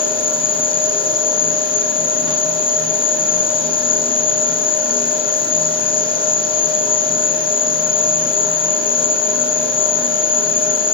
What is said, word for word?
(no speech)